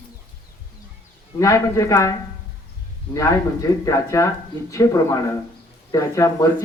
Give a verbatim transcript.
न्याय म्हणजे काय? न्याय म्हणजे त्याच्या इच्छेप्रमाणे, त्याच्या मर्जी